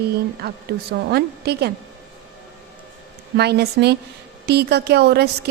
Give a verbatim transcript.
Up to so on, ठीक है। Minus में टी का क्या हो रहा है,